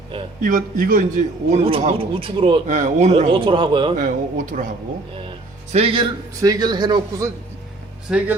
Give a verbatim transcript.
예. 이거 이거 이제 온으로 우측, 하고 우측으로 예, 온으로 오, 오토로 하고요. 예, 오토로 하고 예. 세 개를 세 개를 해놓고서 세 개